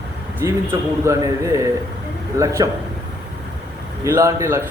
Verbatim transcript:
జీవించకూడదు అనేది లక్ష్యం. ఇలాంటి లక్ష్యం